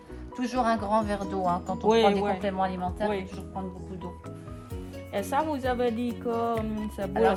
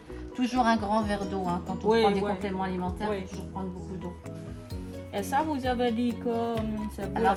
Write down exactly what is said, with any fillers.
Toujours un grand verre d'eau, hein, quand on oui, prend des oui. compléments alimentaires, oui. il faut toujours prendre beaucoup d'eau. Et ça, vous avez dit que ça peut Alors